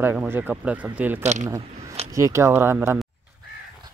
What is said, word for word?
मुझे कपड़े तब्दील करना है। ये क्या हो रहा है मेरा